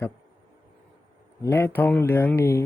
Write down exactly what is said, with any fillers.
ครับและทองเหลืองนี่